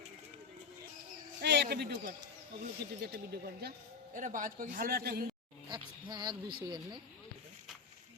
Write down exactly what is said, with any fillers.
এই একটা ভিডিও কর, ওগুলো কেটে দিয়ে একটা ভিডিও কর যা। এরা বাজ কো কি ভালো একটা হিন্দি এক হ্যাঁ এক দুই সেকেন্ড নে